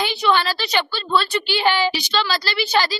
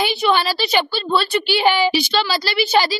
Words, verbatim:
नहीं सुहाना तो सब कुछ भूल चुकी है, इसका मतलब ये शादी